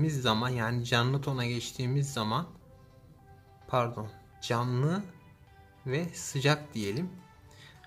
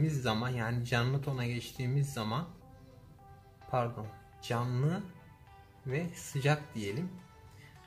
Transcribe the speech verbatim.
zaman, yani canlı tona geçtiğimiz zaman, pardon canlı ve sıcak diyelim.